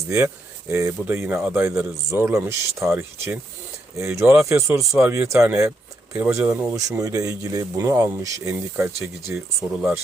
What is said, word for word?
diye. E, bu da yine adayları zorlamış tarih için. E, coğrafya sorusu var bir tane. Peribacaların oluşumu ile ilgili bunu almış en dikkat çekici sorular